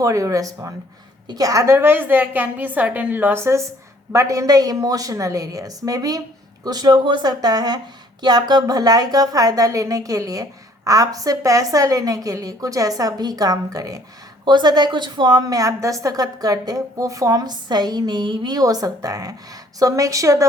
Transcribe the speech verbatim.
before you respond. Okay, otherwise there can be certain losses, but in the emotional areas. Maybe कुछ लोग हो सकता है कि आपका भलाई का फ़ायदा लेने के लिए, आपसे पैसा लेने के लिए कुछ ऐसा भी काम करें. हो सकता है कुछ फॉर्म में आप दस्तखत कर दें, वो फॉर्म सही नहीं भी हो सकता है. So make sure the